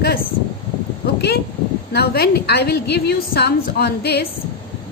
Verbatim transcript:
discuss. Okay, now when I will give you sums on this,